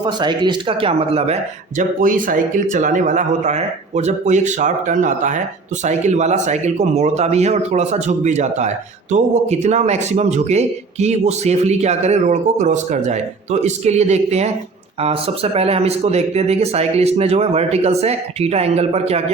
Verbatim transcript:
Cyclist का क्या मतलब है, जब कोई साइकिल चलाने वाला होता है और जब कोई एक शार्प टर्न आता है तो साइकिल वाला साइकिल को मोड़ता भी है और थोड़ा सा झुक भी जाता है, तो वो कितना मैक्सिमम झुके कि वो सेफली क्या करे, रोड को क्रॉस कर जाए। तो इसके लिए देखते हैं, आ, सबसे पहले हम इसको देखते थे कि साइकिलिस्ट ने जो है वर्टिकल से थीटा एंगल पर क्या किया,